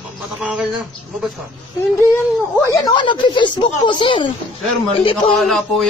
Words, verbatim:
Matapagal na. Lumabas ka. Hindi yan. O, yan o. Nag-Facebook po, sir. Sir, mali nakala po yan.